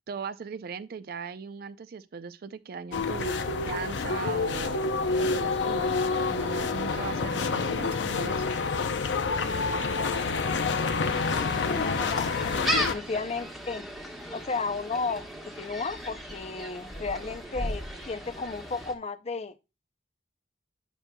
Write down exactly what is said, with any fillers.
todo va a ser diferente, ya hay un antes y después, después de que dañen tu confianza o te lastimen, siempre va a ser diferente por eso. Definitivamente, o sea, uno continúa porque realmente siente como un poco más de,